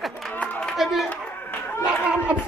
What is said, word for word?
Et puis, là, I'm